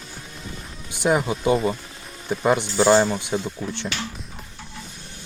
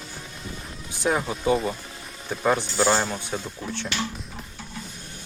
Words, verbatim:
Все, готово. Тепер збираємо все до кучі.